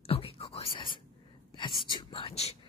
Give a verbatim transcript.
Okay, Coco says, that's too much.